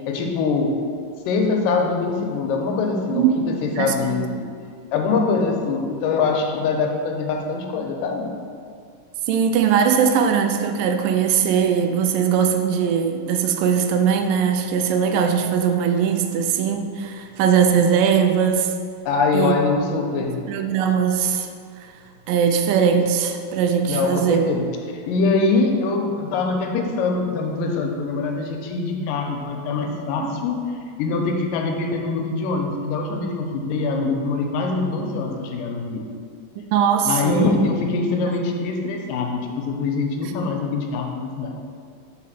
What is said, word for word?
É tipo, sexta, sábado, domingo, segunda, alguma coisa assim, ou quinta, sexta, sábado, domingo, Assim. segunda. Alguma coisa assim. Então eu acho que vai dar pra fazer bastante coisa, sabe? Sim, tem vários restaurantes que eu quero conhecer. Vocês gostam de dessas coisas também, né? Acho que ia ser legal a gente fazer uma lista, assim, fazer as reservas Ah, eu e animo super. programas é, diferentes pra gente Não, com fazer. certeza. E aí eu tava até pensando, tava conversando com a minha namorada, a gente ir de carro para ficar mais fácil e não ter que ficar dependendo muito de ônibus. Porque da última vez que eu fui, eu demorei quase uns doze horas para chegar no Rio. Nossa. Aí eu fiquei extremamente estressado. Tipo, eu falei, gente, nunca mais eu vou de carro pra cidade.